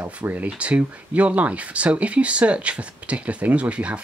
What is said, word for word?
really to your life. So if you search for particular things, or if you have